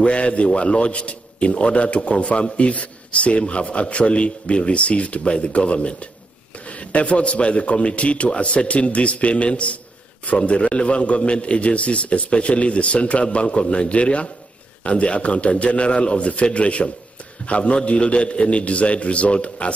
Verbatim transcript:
where they were lodged in order to confirm if same have actually been received by the government. Efforts by the committee to ascertain these payments from the relevant government agencies, especially the Central Bank of Nigeria and the Accountant General of the Federation, have not yielded any desired result as